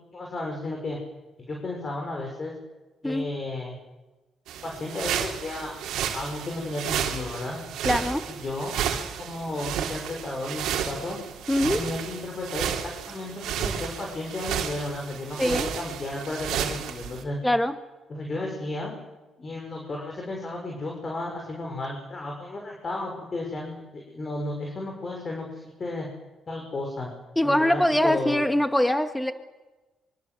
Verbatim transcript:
¿Qué pasa? No sé qué. Yo pensaba a veces Mm, que paciente a veces decía algo que no tenía sentido, ¿verdad? claro. Yo, como interpretador en este caso, Ujú, tenía que interpretar exactamente lo que decía el paciente al nivel, ¿verdad? Que yo no sí, podía cambiar para que tenga sentido. Entonces, claro. entonces yo decía, y el doctor a veces pensaba que yo estaba haciendo mal mi trabajo y me retaba porque decían, "Eh, no, no, eso no puede ser, no existe tal cosa, Y vos no le ¿verdad? podías decir Tipo, y no podías decirle